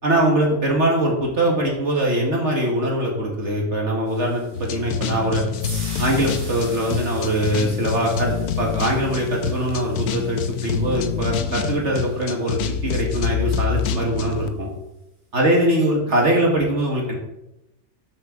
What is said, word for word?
ஆனா, உங்களுக்கு பெரும்பாலும் ஒரு புத்தகம் படிக்கும்போது, அது என்ன மாரி உணர்வுகள குடுக்குது? இப்ப நம்ம உதாரணத்துக்கு பார்த்தீங்கன்னா, இப்ப நான் ஒரு ஆங்கில புத்தகத்தில வந்து நான் ஒரு சில வா கத் ப ஆங்கில மொழிய கத்துக்கணும்னு நான் ஒரு புத்தகத்த எடுத்து படிக்கும்போது, இப்ப கத்துக்கிட்டதுக்கப்புறம் எனக்கு ஒரு திருப்தி கிடைக்கும். நான் எதுவும் சாதிச்ச மாரி உணர்வு இருக்கும். அதே இது நீங்க ஒரு கதைகள படிக்கும்போது உங்களுக்கு